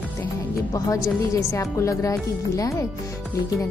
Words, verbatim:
सकते हैं। ये बहुत जल्दी, जैसे आपको लग रहा है कि गीला है, लेकिन